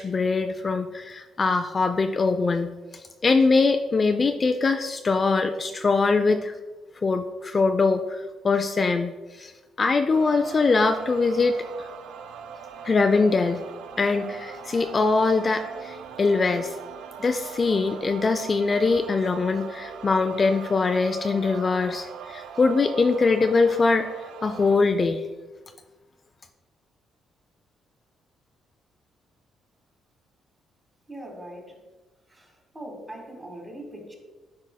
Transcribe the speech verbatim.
bread from a hobbit oven, and may maybe take a stall stroll with Fro- Frodo or Sam. I do also love to visit Ravendell and see all the Ilves. The scene, the scenery along mountain, forest, and rivers would be incredible for a whole day. You're right. Oh, I can already picture